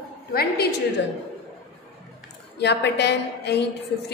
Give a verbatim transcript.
twenty children. यहाँ पे ten, eight, fifteen